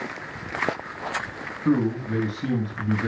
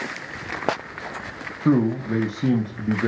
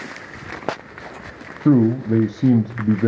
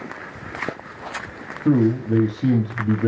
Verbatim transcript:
True, they seemed to be